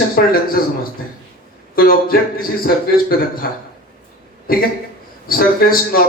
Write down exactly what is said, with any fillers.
Simple ढंग से समझते हैं। कोई ऑब्जेक्ट किसी सरफेस पे रखा है, ठीक है, सरफेस